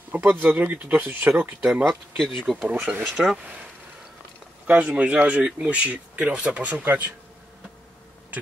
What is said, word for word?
Opad za drogi to dosyć szeroki temat, kiedyś go poruszę jeszcze. W każdym razie musi kierowca poszukać, czy